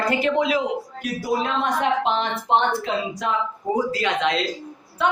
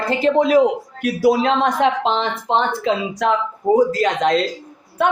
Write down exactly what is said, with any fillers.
के बोलो कि दोनों में से पांच पांच कंचा खो दिया जाए, तब